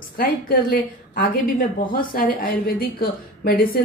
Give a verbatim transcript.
Subscribe कर ले। आगे भी मैं बहुत सारे आयुर्वेदिक मेडिसिन